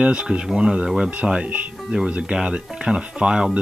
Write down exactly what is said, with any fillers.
Because one of the websites, there was a guy that kind of filed this